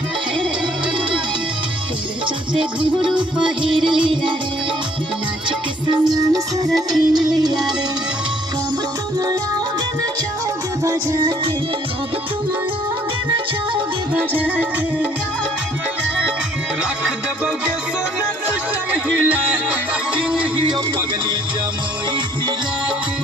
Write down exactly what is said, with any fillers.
तेरे चलते घुंघरू पहिर लिया रे, नाच के सामान सारा कीन लिया रे। कब तुम आओगे नचाओगे बजा के, कब तुम आओगे नचाओगे बजा के। रख दबोगे सोना सिस्टम हिला, किंग ही ओ पगली जमुई दिला।